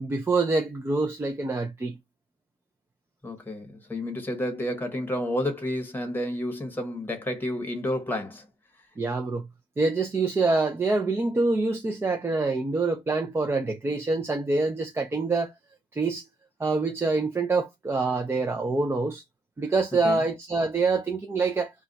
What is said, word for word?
before that grows like an a tree. Okay, so you mean to say that they are cutting down all the trees and then using some decorative indoor plants? Yeah, bro. They are just use uh, they are willing to use this at uh, indoor plant for uh, decorations, and they are just cutting the trees uh, which are in front of uh, their own house because uh, Okay. it's uh, they are thinking like uh,